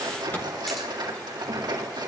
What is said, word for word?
(no speech)